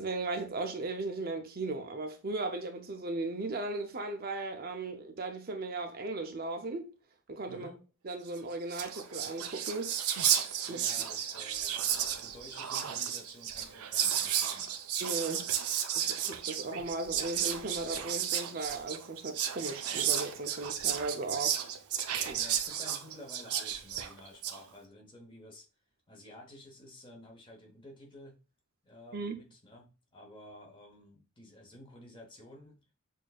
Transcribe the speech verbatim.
Deswegen war ich jetzt auch schon ewig nicht mehr im Kino. Aber früher bin ich ab und zu so in die Niederlande gefahren, weil ähm, da die Filme ja auf Englisch laufen. Dann konnte man dann so im Originaltitel angucken. Das ist auch immer so ähnlich, wenn die Filme da drin sind, weil alles total komisch übersetzen, finde ich teilweise auch. Das ist auch mittlerweile alles in der Originalsprache. Also wenn es irgendwie was Asiatisches ist, dann habe ich halt den Untertitel äh, mhm. mit, ne? Aber ähm, diese Synchronisation